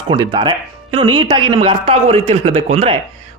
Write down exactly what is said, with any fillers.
ಕೊಂಡಿದ್ದಾರೆ. ಇನ್ನು ನೀಟಾಗಿ ನಿಮ್ಗೆ ಅರ್ಥ ಆಗುವ ರೀತಿಯಲ್ಲಿ ಹೇಳಬೇಕು ಅಂದರೆ